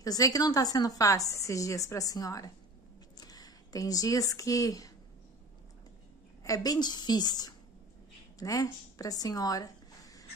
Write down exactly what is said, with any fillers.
Eu sei que não tá sendo fácil esses dias pra senhora. Tem dias que é bem difícil, né, pra senhora.